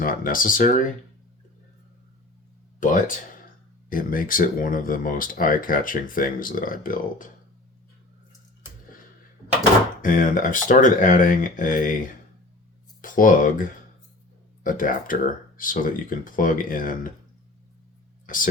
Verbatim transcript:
not necessary, but it makes it one of the most eye-catching things that I build. And I've started adding a plug adapter so that you can plug in